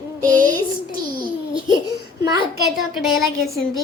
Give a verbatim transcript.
Tasty. మా అక్క అయితే ఒకటే లాగేసింది.